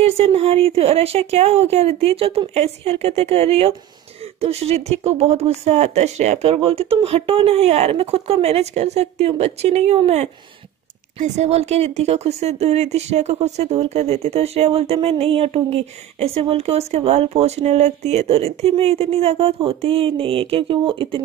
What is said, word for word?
देर से नहा रही थी। और ऐसा क्या हो गया रिद्धि जो तुम ऐसी हरकतें कर रही हो? तो रिद्धि को बहुत गुस्सा आता है श्रेया पे और बोलती तुम हटो ना यार, मैं खुद को मैनेज कर सकती हूँ, बच्ची नहीं हूँ मैं। ऐसे बोल के रिद्धि को खुद से रिद्धि श्रेया को खुद से दूर कर देती। तो श्रेया बोलते मैं नहीं हटूंगी, ऐसे बोल के उसके बाल पोंछने लगती है। तो रिद्धि में इतनी ताकत होती ही नहीं है क्योंकि वो इतनी